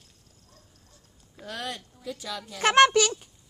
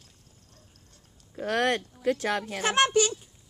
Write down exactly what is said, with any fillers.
Good. Good job, Hannah. Come on, Pink.